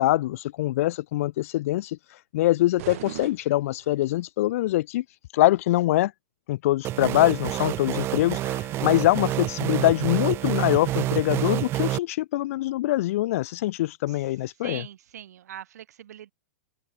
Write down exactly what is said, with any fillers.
adaptado, você conversa com uma antecedência, né, e às vezes até consegue tirar umas férias antes, pelo menos aqui, claro que não é em todos os trabalhos, não são em todos os empregos, mas há uma flexibilidade muito maior para o empregador do que eu sentia pelo menos no Brasil, né. Você sente isso também aí na Espanha? Sim, sim, a flexibilidade